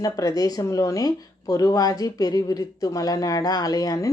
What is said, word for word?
చిన్న ప్రదేశంలోనే పొరువాజి పెరివిరుత్తు మలనాడ ఆలయాన్ని